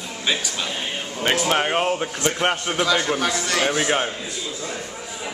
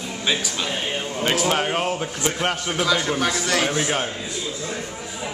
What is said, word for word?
Mixed Mag. Mixed Mag, oh, the, the clash of the big ones. There we go.